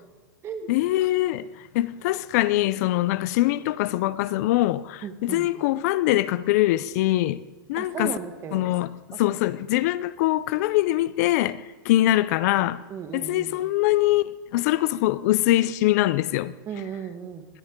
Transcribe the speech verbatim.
ええ、いや、確かに、その、なんか、シミとかそばかすも、うんうん。別にこう、ファンデで隠れるし、あ、なんか、そそうなんですよね。の、そうそう、自分がこう、鏡で見て気になるから、うんう別にそんんなに、それこそほ薄いシミなんですよ。うんうんうんうん。